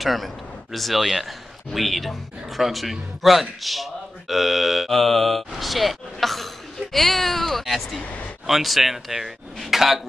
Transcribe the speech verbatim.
Determined. Resilient. Weed. Crunchy. Brunch. Uh. Uh. Shit. Ugh. Ew. Nasty. Unsanitary. Cock.